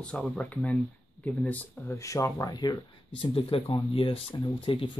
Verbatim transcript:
So I would recommend giving this a shot right here. You simply click on yes and it will take you through